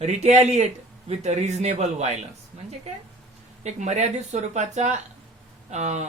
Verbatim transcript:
Retaliate with reasonable violence. म्हणजे काय, एक मर्यादित स्वरूपाचा